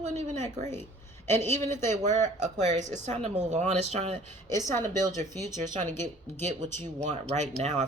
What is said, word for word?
wasn't even that great. And even if they were, Aquarius, it's time to move on. It's trying to, it's time to build your future. It's trying to get, get what you want right now.